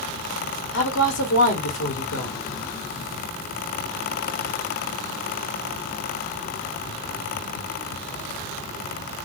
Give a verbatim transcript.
Have a glass of wine before you go.